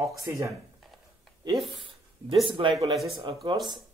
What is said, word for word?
oxygen. If this glycolysis occurs